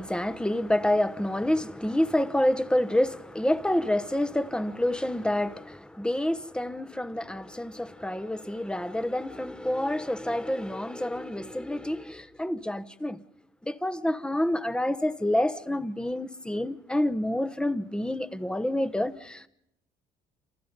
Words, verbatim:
Exactly, but I acknowledge these psychological risks, yet I resist the conclusion that they stem from the absence of privacy rather than from poor societal norms around visibility and judgment. Because the harm arises less from being seen and more from being evaluated